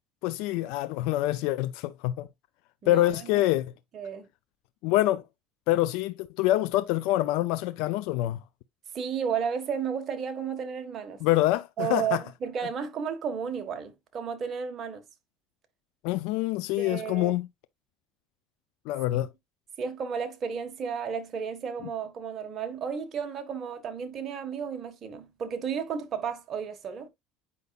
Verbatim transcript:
Pues sí, ah, no, no es cierto. Pero No, es es que, que bueno, pero sí, ¿te, te hubiera gustado tener como hermanos más cercanos o no? sí, igual a veces me gustaría como tener hermanos. ¿Verdad? O- porque además como el común igual, como tener hermanos. Ujú, sí, es Que común, la sí, verdad. sí es como la experiencia, la experiencia como, como normal. Oye, ¿qué onda? Como también tienes amigos, me imagino. Porque tú vives con tus papás o vives solo.